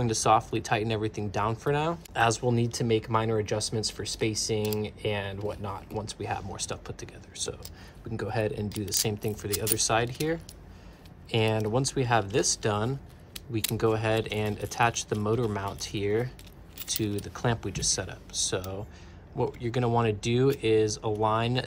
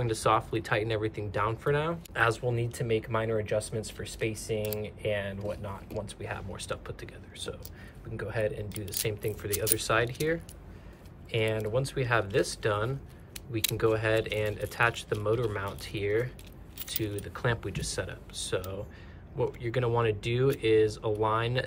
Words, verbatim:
I'm going to softly tighten everything down for now, as we'll need to make minor adjustments for spacing and whatnot once we have more stuff put together. So we can go ahead and do the same thing for the other side here. And once we have this done, we can go ahead and attach the motor mount here to the clamp we just set up. So what you're going to want to do is align